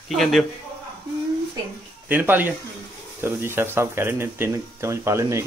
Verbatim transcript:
की कहंदे हो? तीन तीन पा लिया। चलो जी शेफ साहब कह रहे ने तीन चम्मच पा लेने।